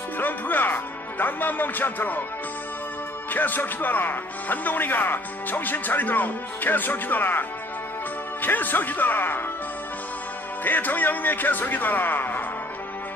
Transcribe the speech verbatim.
트럼프가 낭만 먹지 않도록 계속 기도하라. 한동훈이가 정신 차리도록 계속 기도하라. 계속 기도하라. 대통령님이 계속 기도하라.